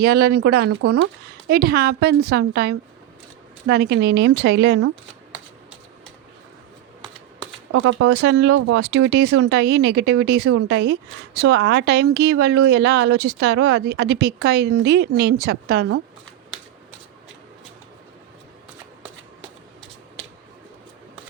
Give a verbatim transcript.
చేయాలని కూడా అనుకోను. ఇట్ హ్యాపెన్స్ సమ్ టైమ్, దానికి నేనేం చేయలేను. ఒక పర్సన్లో పాజిటివిటీస్ ఉంటాయి, నెగిటివిటీస్ ఉంటాయి. సో ఆ టైంకి వాళ్ళు ఎలా ఆలోచిస్తారో అది అది పిక్ అయింది నేను చెప్తాను.